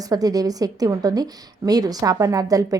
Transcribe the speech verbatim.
సరస్వతీదేవి శక్తి ఉంటుంది. మీరు శాపనార్థాలు